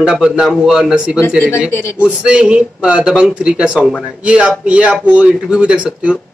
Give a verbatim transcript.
बदनाम हुआ, नसीबन तेरे लिए, उससे ही दबंग थ्री का सॉन्ग बना है। ये आप ये आप वो इंटरव्यू भी देख सकते हो।